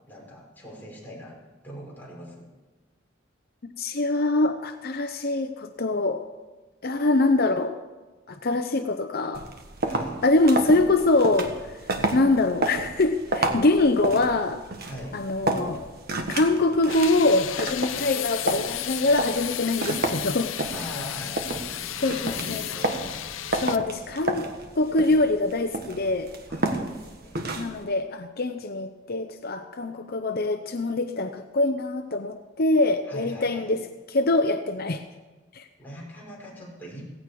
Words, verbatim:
なんか挑戦したいなって思うことあります？私は新しいことを、いやー、なんだろう。新しいことか。あ、でもそれこそ、なんだろう。言語は、あはい。の、韓国語を始めたいなと思いながら始めてないんですけど、あそうですね。そう、私、韓国料理が大好きで、なので、あ、現地に行って、ちょっと、あ、韓国語で注文できたらかっこいいなと思って、あ、はいやりはいはい。たいんですけど、やってない。なかなかちょっと一